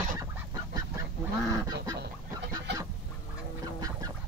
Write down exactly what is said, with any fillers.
(no speech)